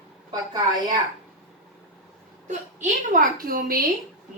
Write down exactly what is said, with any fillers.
पकाया। तो इन वाक्यों में